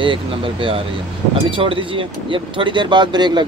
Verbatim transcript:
एक नंबर पे आ रही है। अभी छोड़ दीजिए, ये थोड़ी देर बाद ब्रेक लग